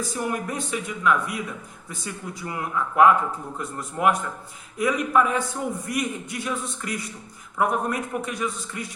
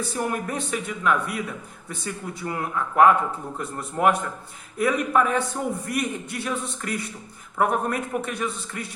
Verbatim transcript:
Esse homem bem-sucedido na vida, versículo de um a quatro, que Lucas nos mostra, ele parece ouvir de Jesus Cristo, provavelmente porque Jesus Cristo